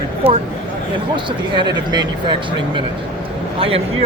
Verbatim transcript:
Port in most of the additive manufacturing minute. I am here